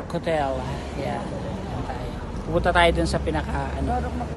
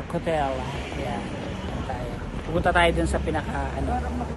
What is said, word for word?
hotel. Yan. Yan tayo. Pupunta tayo dun sa pinaka ano